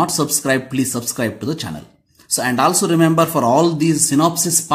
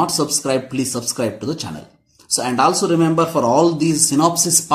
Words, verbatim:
not subscribed, please subscribe to the channel. So, and also remember, for all these synopsis